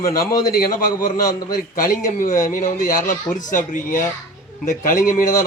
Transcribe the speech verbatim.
இப்போ நம்ம வந்து நீங்கள் என்ன பார்க்க போகிறோம்னா அந்த மாதிரி கலிங்க மீனை வந்து யாரெல்லாம் பொரிச்சு சாப்பிட்ருக்கீங்க இந்த கலிங்க மீனை தான்